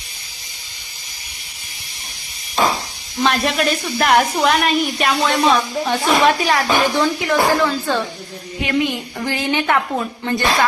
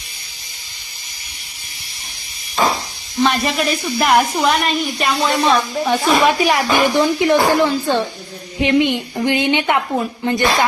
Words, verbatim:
माझ्याकडे सुद्धा सुळा नाही, त्यामुळे मग सुरुवातीला दीड दोन किलोचं लोणचं हे मी विळीने कापून म्हणजे